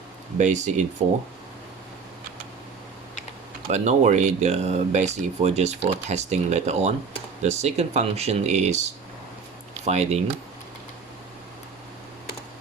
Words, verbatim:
basic info. But no worry, the basic info just for testing later on. The second function is finding